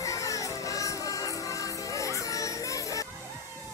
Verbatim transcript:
(no speech)